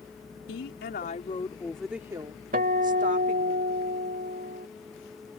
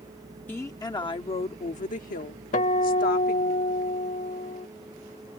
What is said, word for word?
He and I rode over the hill, stopping